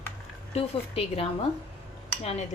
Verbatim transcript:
to fifty gram ഞാനിത്